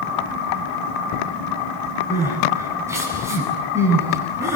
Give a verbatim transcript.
Mm.